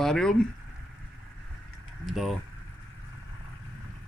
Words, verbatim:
do